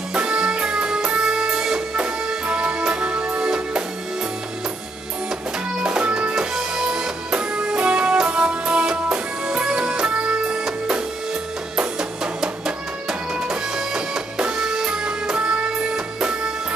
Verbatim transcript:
(no speech)